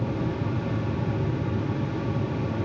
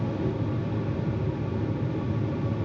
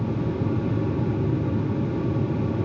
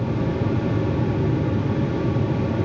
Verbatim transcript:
(no speech)